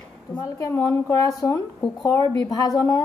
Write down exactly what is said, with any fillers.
তোমালোকে মন কৰাচোন কোষৰ বিভাজনৰ